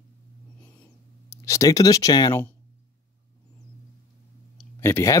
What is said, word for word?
Stick to this channel. And if you have